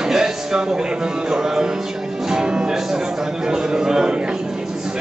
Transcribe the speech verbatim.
Let's come to the road. Let's come to the road.